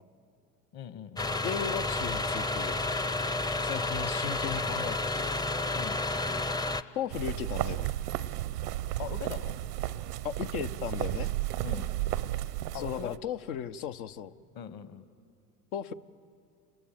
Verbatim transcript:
うんうん、言語学習について最近真剣に考えて、トーフル受けたんだよ。あ、受けたの？あ、受けたんだよね。うん、そうだからトーフル、そうそうそう。うんうんうん。トーフル